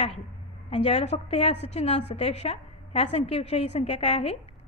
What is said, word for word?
आहे. आणि ज्यावेळेला फक्त हे असं चिन्ह असतं त्यापेक्षा ह्या संख्येपेक्षा ही संख्या काय आहे